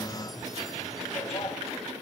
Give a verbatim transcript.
(no speech)